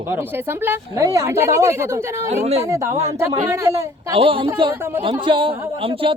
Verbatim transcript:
विषय संपला. नाही आमचा दावा दावा आमचा मान्य केलाय. अहो आमच्या आमच्या आमच्या